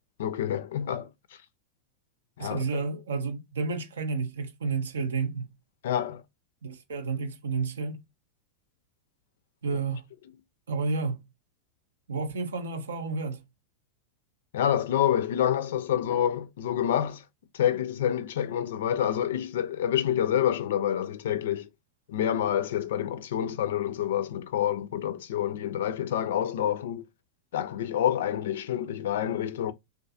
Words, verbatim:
Okay. Das ist Ja, ja, also der Mensch kann ja nicht exponentiell denken. ja, Das wäre dann exponentiell. Ja, aber ja, war auf jeden Fall eine Erfahrung wert. ja, das glaube ich. Wie lange hast du das dann so, so gemacht? Täglich das Handy checken und so weiter. Also ich erwische mich ja selber schon dabei, dass ich täglich mehrmals jetzt bei dem Optionshandel und sowas mit Call- und Put-Optionen, die in drei, vier Tagen auslaufen, da gucke ich auch eigentlich stündlich rein Richtung